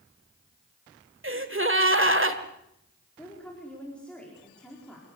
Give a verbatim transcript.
We will come for you in Missouri at ten o'clock.